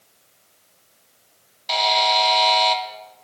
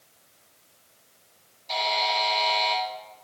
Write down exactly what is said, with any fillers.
(no speech)